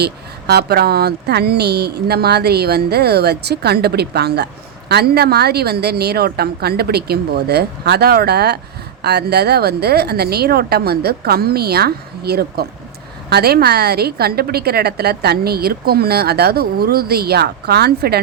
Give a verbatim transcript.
அப்புறம் தண்ணி இந்த மாதிரி வந்து வச்சு கண்டுபிடிப்பாங்க. அந்த மாதிரி வந்து நீரோட்டம் கண்டுபிடிக்கும் போது அதோட அந்த இதை வந்து அந்த நீரோட்டம் வந்து கம்மியாக இருக்கும். அதே மாதிரி கண்டுபிடிக்கிற இடத்துல தண்ணி இருக்கும்னு, அதாவது உறுதியாக கான்ஃபிடென்ட்